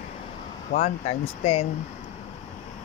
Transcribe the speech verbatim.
one times ten